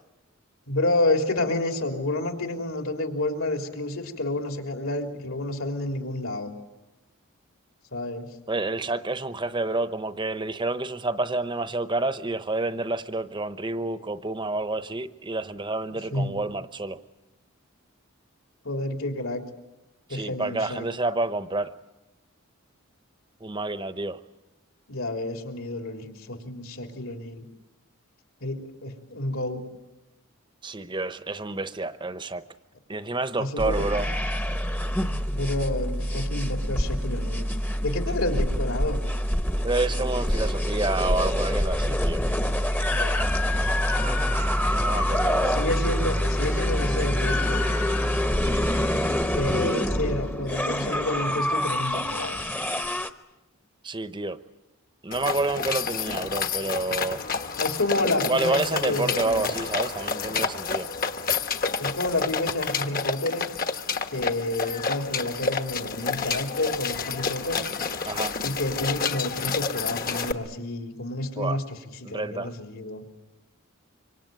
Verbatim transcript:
Bro, es que también eso, Walmart tiene como un montón de Walmart exclusives que luego no, sacan- la- que luego no salen en ningún lado, ¿sabes? El el Shaq es un jefe, bro. Como que le dijeron que sus zapas eran demasiado caras y dejó de venderlas, creo que con Reebok o Puma o algo así, y las empezó a vender con Sí, Walmart solo. joder, qué crack, qué Sí, genio para el que la gente Shaq. se la pueda comprar. Un máquina, tío. Ya ves, un ídolo, el fucking Shaquille O'Neal. El- Un GOAT. Sí, tío, es, es un bestia el Shaq. Y encima es Así doctor, que, bro. bro, el fucking doctor Shaquille O'Neal. ¿De qué tendrá el doctorado? Pero es como filosofía o alguna cosa así, tío. No me acuerdo ahora. Sigue siendo, sigue siendo un ser bestia. Eh, ser, joder, ¿cómo se llama? Baloncesto infinito. Sí, tío. No me acuerdo en qué lo tenía, bro, pero... Es como la Igual, piba igual es esa en deporte o algo de... así, ¿sabes? También tendría sentido. Es como la piba esa de Harry Potter, que, ¿sabes? Que la que era el main character con Harry Potter, Ajá. y que tiene como tres doctorados, mierda así, como un estudio en Buah, astrofísica, renta. mierdas así, bro.